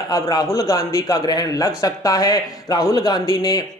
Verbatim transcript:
अब राहुल गांधी का ग्रहण लग सकता है। राहुल गांधी ने